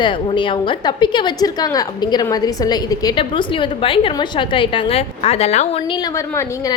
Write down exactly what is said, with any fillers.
உன்னை அவங்க தப்பிக்க வச்சிருக்காங்க அப்படிங்கிற மாதிரி சொல்ல இதை கேட்ட ப்ரூஸ்லி வந்து பயங்கரமா ஷாக் ஆயிட்டாங்க. அதெல்லாம் ஒன்னும் இல்லை வர்மா, நீங்க